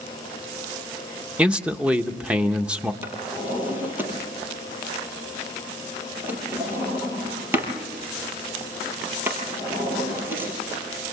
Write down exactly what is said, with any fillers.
Instantly the pain and smart.